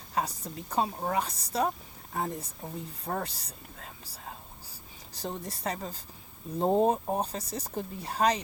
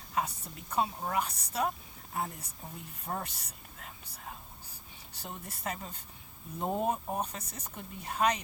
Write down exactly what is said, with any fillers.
has to become Rasta and is reversing themselves. So this type of low offices could be hiding.